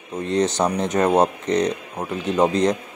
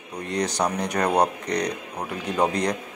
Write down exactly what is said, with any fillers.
तो ये सामने जो है वो आपके होटल की लॉबी है।